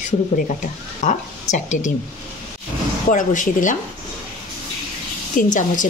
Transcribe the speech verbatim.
সরু করে কাটা, আর চারটে ডিম। কড়া বসিয়ে দিলাম, তিন চামচের